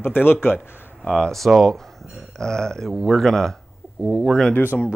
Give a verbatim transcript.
but they look good. Uh, so uh, we're gonna we're gonna do some